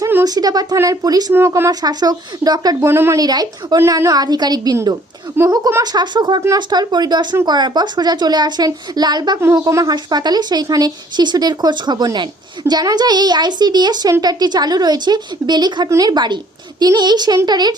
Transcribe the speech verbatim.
মুর্শিদাবাদ থানার পুলিশ মহকুমা শাসক ডক্টর বনমালী রায় অন্যান্য আধিকারিকবৃন্দ। মহকুমা শাসক ঘটনাস্থল পরিদর্শন করার পর সোজা চলে আসেন লালবাগ মহকুমা হাসপাতালে, সেইখানে শিশুদের খোঁজ খবর নেন। জানা যায় এই আইসিডিএস সেন্টারটি চালু রয়েছে বেলি খাতুনের বাড়ি। তিনি এই সেন্টারের